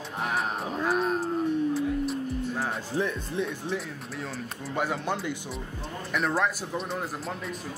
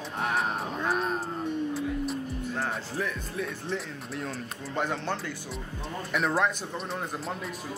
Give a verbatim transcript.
Nah, it's lit, it's lit, it's lit in Leon. But it's a Monday, so, and the riots are going on as a Monday, so